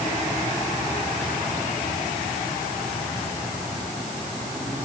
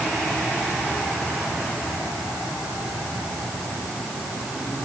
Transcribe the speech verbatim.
(no speech)